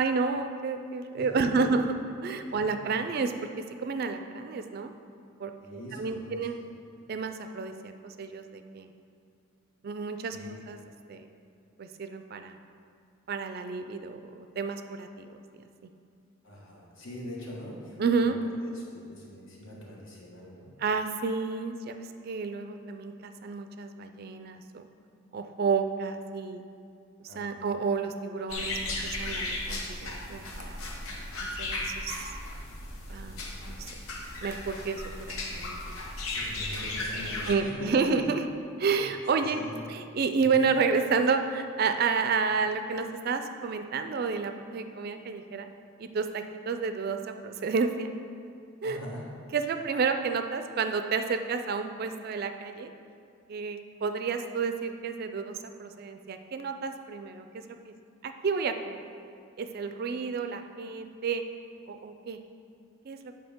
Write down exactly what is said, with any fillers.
Ay, no, qué qué feo. O alacranes, porque sí comen alacranes, ¿no? Porque también Eso es. tienen temas afrodisíacos ellos de que muchas cosas, Sí. este, pues, sirven para para la libido, temas curativos y así. Ujú. parte de su de su medicina tradicional, ¿no? Así es, ya ves que luego también cazan muchas ballenas o o focas y usan o o los tiburones, pues, usan la aleta del tiburón como para hacer esos, ah, no sé, mercuurios o cosas así. Sí. Oye, y y bueno, regresando a a a lo que nos estabas comentando de la de comida callejera y tus taquitos de dudosa procedencia. ¿Qué es lo primero que notas cuando te acercas a un puesto de la calle que podrías tú decir que es de dudosa procedencia? ¿Qué notas primero? ¿Qué es lo que dices: "Aquí voy a comer"? ¿Es el ruido, la gente o o qué? ¿Qué es lo